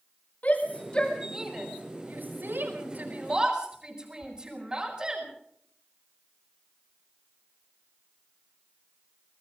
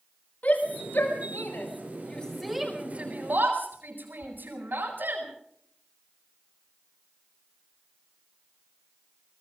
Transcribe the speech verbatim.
Mister Enos, you seem to be lost between two mountains.